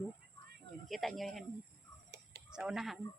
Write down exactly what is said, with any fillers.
Kita nyo yan sa unahan.